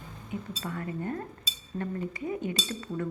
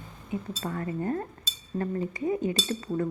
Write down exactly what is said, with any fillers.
இப்போ பாருங்கள், நம்மளுக்கு எடுத்து போடும்